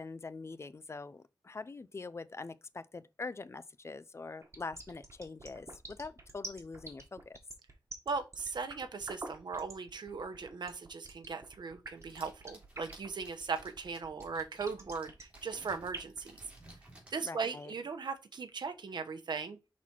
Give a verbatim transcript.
and meetings. So, how do you deal with unexpected urgent messages or last minute changes without totally losing your focus? Well, setting up a system where only true urgent messages can get through can be helpful, like using a separate channel or a code word just for emergencies. This way, Right. you don't have to keep checking everything